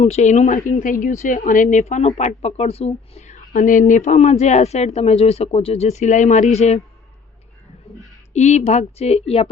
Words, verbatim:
છે એનું માર્કિંગ થઈ ગયું છે અને નેફાનો પાર્ટ પકડશું અને નેફામાં જે આ સાઈડ તમે જોઈ શકો છો જે સિલાઈ મારી છે એ ભાગ છે એ આપણે